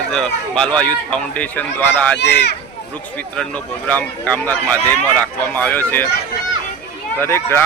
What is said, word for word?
Balva youth foundation દ્વારા આજે વૃક્ષ વિતરણનો પ્રોગ્રામ કામનાથ મહાદેવમાં રાખવામાં આવ્યો છે. દરેક ગ્રામ